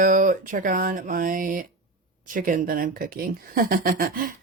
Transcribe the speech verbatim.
Go check on my chicken that I'm cooking.